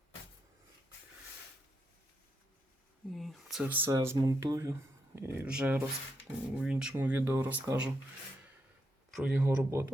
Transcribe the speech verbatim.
І це все змонтую і вже роз... в іншому відео розкажу про його роботу.